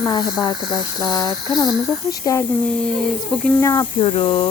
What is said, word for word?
Merhaba arkadaşlar, kanalımıza hoş geldiniz. Bugün ne yapıyoruz?